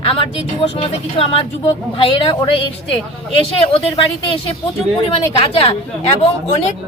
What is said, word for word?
আমার যে যুব সমাজে কিছু আমার যুবক ভাইয়েরা ওরা এসছে, এসে ওদের বাড়িতে এসে প্রচুর পরিমাণে গাঁজা এবং অনেক